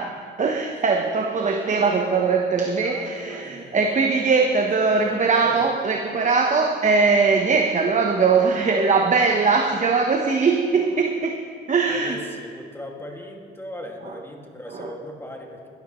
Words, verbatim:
È troppo del tema per me. E quindi niente, abbiamo recuperato, recuperato e niente, allora dobbiamo fare la bella, si chiama così. Eh sì, purtroppo hai vinto, vabbè, non hai vinto, però siamo normali perché